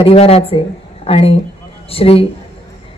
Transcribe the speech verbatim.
परिवाराचे आणि श्री